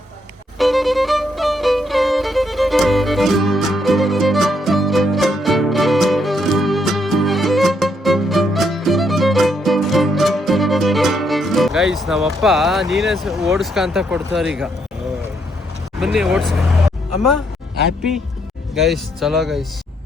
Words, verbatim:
Guys ನಮ್ಮಪ್ಪ ನೀನೇ ಓಡಿಸ್ಕಂತ ಕೊಡ್ತಾರ ಈಗ. ಬನ್ನಿ ಓಡಿಸ್ ಅಮ್ಮ. ಹ್ಯಾಪಿ ಗೈಸ್, ಚಲೋ ಗೈಸ್.